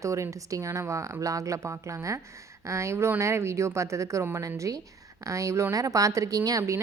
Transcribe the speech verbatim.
ஒரு இன்ட்ரெஸ்டிங்கான வா விலாகில் பார்க்கலாங்க. இவ்வளோ நேரம் வீடியோ பார்த்ததுக்கு ரொம்ப நன்றி. இவ்வளோ நேரம் பார்த்துருக்கீங்க அப்படின்னா